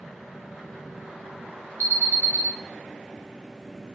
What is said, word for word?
(no speech)